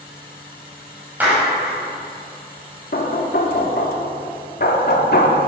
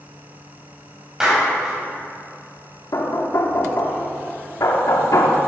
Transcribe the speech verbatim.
(no speech)